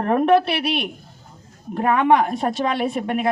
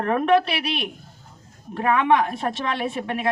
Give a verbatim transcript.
రెండో తేదీ గ్రామ సచివాలయ సిబ్బందిగా